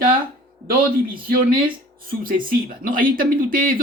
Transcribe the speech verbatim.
dos divisiones sucesivas, ¿no? Ahí también ustedes